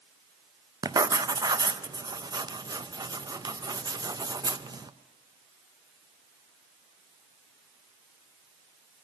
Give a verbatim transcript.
(no speech)